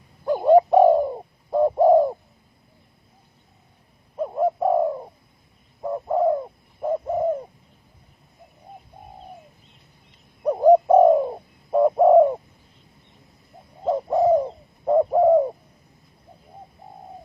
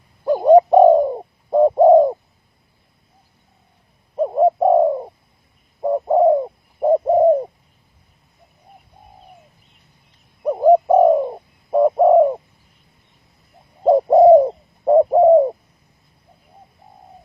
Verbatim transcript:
(no speech)